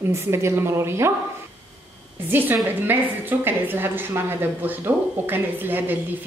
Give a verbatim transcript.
بالنسبه ديال المروريه. الزيتون بعد ما عزلته كنعزل هذا الحمار هذا بوحدو، وكنعزل هذا اللي